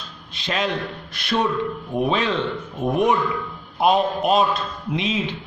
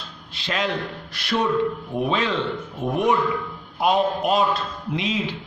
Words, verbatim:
shall, should, will, would, ought, need,